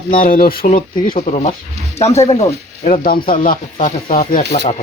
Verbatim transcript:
আপনার হলো ষোলো থেকে সতেরো মাস। দাম চাইবেন কেমন? এটার দাম চার লাখ চার এক লাখ আঠারো।